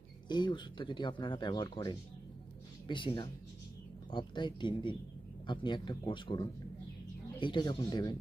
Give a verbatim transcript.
এই ওষুধটা যদি আপনারা ব্যবহার করেন, বেশি না, সপ্তাহে তিন দিন আপনি একটা কোর্স করুন। এইটা যখন দেবেন